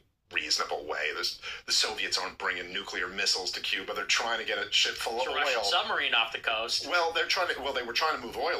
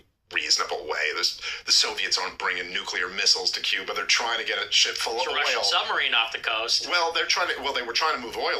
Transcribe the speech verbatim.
reasonable way. There's, the Soviets aren't bringing nuclear missiles to Cuba. They're trying to get a ship full of oil. Russian submarine off the coast. Well, they're trying to. Well, they were trying to move oil